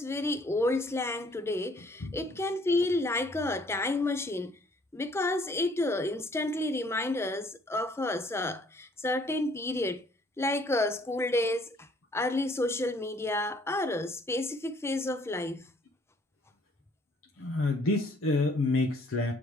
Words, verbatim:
very old slang today, it can feel like a time machine because it uh, instantly reminds us of a cer- certain period like uh, school days, early social media, or a specific phase of life. Uh, this uh, makes slang